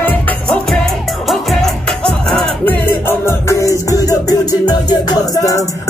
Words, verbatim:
Okay, okay, uh, I'm really on my wrist, good up building all your bucks down.